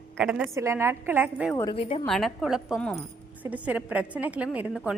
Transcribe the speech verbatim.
கடந்த சில நாட்களாகவே ஒருவித மனக்குழப்பமும் சிறு சிறு பிரச்சனைகளும் இருந்து கொண்டு